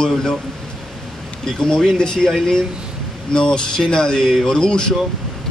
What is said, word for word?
pueblo, que como bien decía Ailén, nos llena de orgullo,